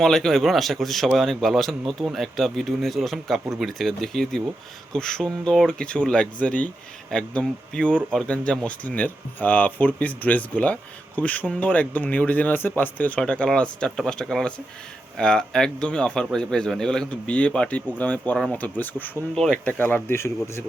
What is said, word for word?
আসসালামু আলাইকুম এভরিওয়ান, আশা করছি সবাই অনেক ভালো আছেন। নতুন একটা ভিডিও নিয়ে চলে আসলাম কাপড় বিড়ি থেকে। দেখিয়ে দিব খুব সুন্দর কিছু লাক্সারি একদম পিওর অর্গানজা মসলিনের ফোর পিস ড্রেসগুলা খুবই সুন্দর, একদম নিউ ডিজাইন আছে। পাঁচ থেকে ছয়টা কালার আছে, চারটা পাঁচটা কালার আছে, একদমই অফার প্রাইসে পেয়ে যাবেন। এগুলো কিন্তু বিয়ে পার্টি প্রোগ্রামে পরার মতো ড্রেস। খুব সুন্দর একটা কালার দিয়ে শুরু করতেছি।